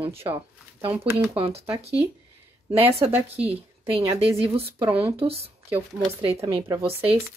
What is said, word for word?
Ó, então, por enquanto, tá aqui. Nessa daqui, tem adesivos prontos, que eu mostrei também pra vocês.